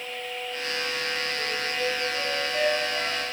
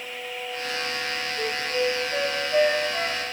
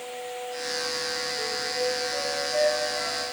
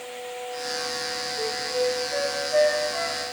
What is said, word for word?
(no speech)